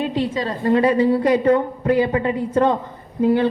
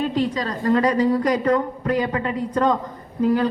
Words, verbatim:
ഈ ടീച്ചർ നിങ്ങളുടെ നിങ്ങൾക്ക് ഏറ്റവും പ്രിയപ്പെട്ട ടീച്ചറോ നിങ്ങൾ